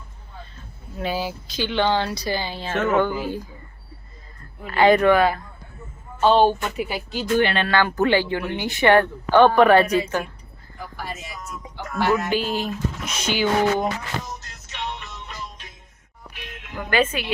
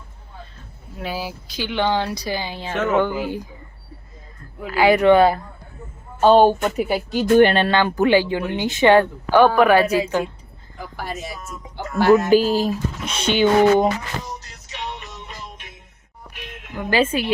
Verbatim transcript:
ને ખીલન છે અહીંયા રવિ આયરો અ ઉપરથી કઈ કીધું એને નામ ભૂલાઈ ગયું નિશાદ અપરાજિત ગુડ્ડી શિવ બેસી ગયા.